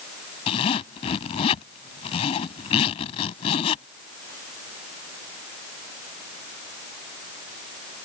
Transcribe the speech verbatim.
(no speech)